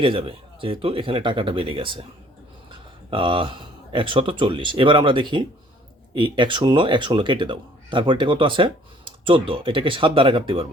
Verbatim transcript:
বেড়ে যাবে যেহেতু এখানে টাকাটা বেড়ে গেছে একশত চল্লিশ। এবার আমরা দেখি এই এক শূন্য এক শূন্য কেটে দাও, তারপর এটা কত আছে চোদ্দো, এটাকে সাত দ্বারা কাটতে পারবো।